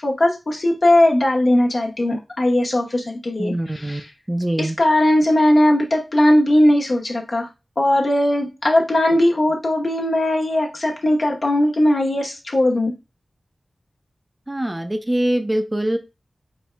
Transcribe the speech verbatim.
Focus उसी पे डाल देना चाहती हूँ आईएएस ऑफ़िसर के लिए। हुँ, इस जी। कारण से मैंने अभी तक प्लान बी नहीं सोच रखा और अगर प्लान बी हो तो भी मैं ये एक्सेप्ट नहीं कर पाऊँगी कि मैं आईएएस छोड़ दूँ। हाँ, देखिए बिल्कुल